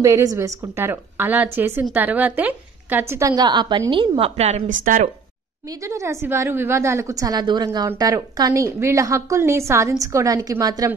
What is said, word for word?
బేరీజ్ వేసుకుంటారు. అలా చేసిన తర్వాతే ఖచ్చితంగా ఆ పనిని ప్రారంభిస్తారు. మిథున రాశి వారు వివాదాలకు చాలా దూరంగా ఉంటారు. కానీ వీళ్ల హక్కుల్ని సాధించుకోవడానికి మాత్రం